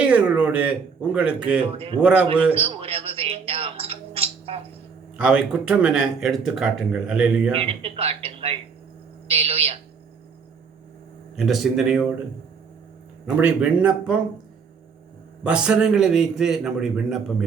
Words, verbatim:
நேயர்களோடு உங்களுக்கு உறவு வேண்டாம். அவை குற்றம் என எடுத்து காட்டுங்கள். அல்லேலூயா. எடுத்து காட்டுங்கள். அல்லேலூயா. என்ற சிந்தனையோடு நம்முடைய விண்ணப்பம் வசனங்களை வைத்து நம்முடைய விண்ணப்பம்